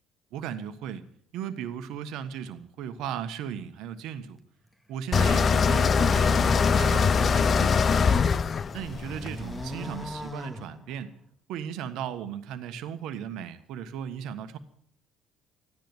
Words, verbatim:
我感觉会，因为比如说像这种绘画、摄影还有建筑，我现在也是在慢慢的在学习这些方面的东西。那你觉得这种欣赏习惯的转变，会影响到我们看待生活里的美，或者说影响到创